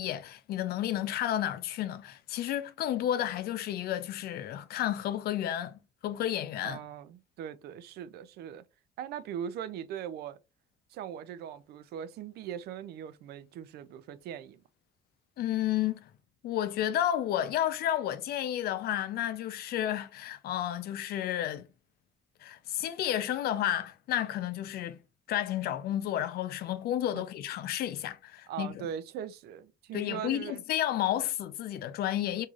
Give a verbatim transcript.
你的能力能差到哪儿去呢？其实更多的还就是一个就是看合不合缘，合不合眼缘。嗯，对对，是的，是的。哎，那比如说你对我，像我这种，比如说新毕业生，你有什么就是比如说建议吗？嗯，我觉得我要是让我建议的话，那就是，嗯、就是新毕业生的话，那可能就是抓紧找工作，然后什么工作都可以尝试一下那啊，种。对，确实听对，也不一定说就是非要卯死自己的专业，因为